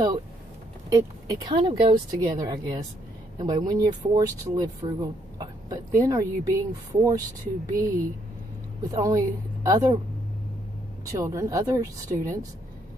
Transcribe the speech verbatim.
So it, it kind of goes together, I guess. Anyway, when you're forced to live frugal, but then are you being forced to be with only other children, other students,